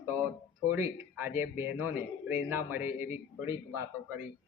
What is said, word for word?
તો થોડીક આજે બહેનોને પ્રેરણા મળે એવી થોડીક વાતો કરી